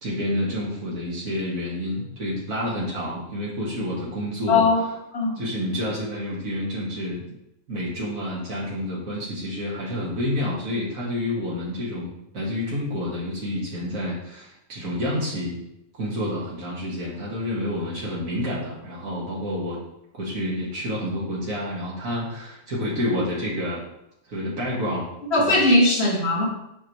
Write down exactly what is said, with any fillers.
这边的政府的一些原因，对，拉得很长。因为过去我的工作哦，嗯。就是你知道现在这种地缘政治，美中啊、加中的关系其实还是很微妙，所以它对于我们这种来自于中国的，尤其以前在这种央企工作了很长时间，他都认为我们是很敏感的。然后包括我过去也去了很多国家，然后他就会对我的这个所谓的 background 那有背景审查吗？